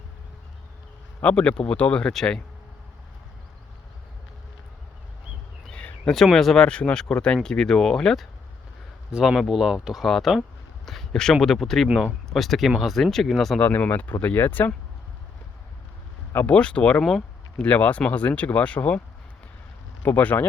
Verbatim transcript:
або для побутових речей. На цьому я завершую наш коротенький відеоогляд. З вами була Автохата. Якщо вам буде потрібно ось такий магазинчик, він у нас на даний момент продається. Або ж створимо для вас магазинчик вашого побажання.